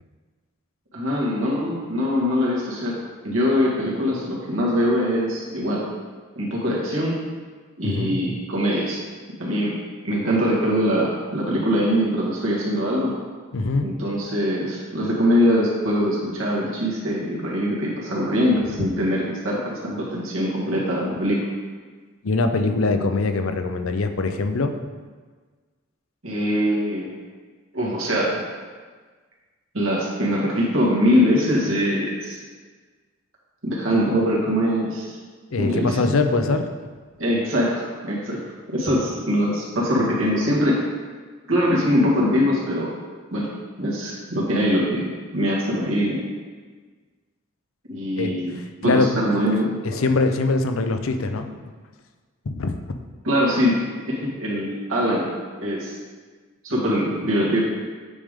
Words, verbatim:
Ah, no, no, no la he visto. O sea, yo de películas lo que más veo es igual, un poco de acción Ujú. y comedias. A mí me encanta dejar de la, la película ahí mientras estoy haciendo algo. Ujú. Entonces, las de comedias puedes escuchar el chiste y reírte y pasarla bien sin tener que estar prestando atención completa a la película. ¿Y una película de comedia que me recomendarías, por ejemplo? Eh, o sea, las que me repito mil veces es The Hangover, ¿cómo es? ¿Cómo Eh, ¿qué le pasó dicen? ayer? ¿Puede ser? Exacto, exacto. Esas me las paso repitiendo siempre. Claro que son un poco antiguos, pero bueno, es lo que hay, lo que me hace reír Eh, y puedo claro, estar muy... eh, siempre, siempre son re los chistes, ¿no? Claro, sí, el Alan es súper divertido.